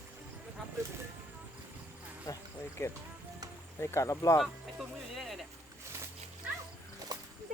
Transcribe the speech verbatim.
ไปเก็บบรรยากาศรอบๆไอ้ตุ้มมันอยู่นี่ได้ไงเนี่ย